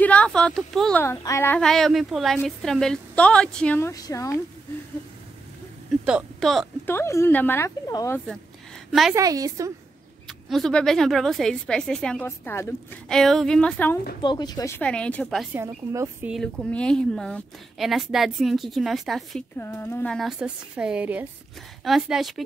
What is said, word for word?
Tirou uma foto pulando. Aí lá vai eu me pular e me estrambelho todinha no chão. Tô, tô, tô linda, maravilhosa. Mas é isso. Um super beijão pra vocês. Espero que vocês tenham gostado. Eu vim mostrar um pouco de coisa diferente. Eu passeando com meu filho, com minha irmã. É na cidadezinha aqui que nós tá ficando, nas nossas férias. É uma cidade pequena.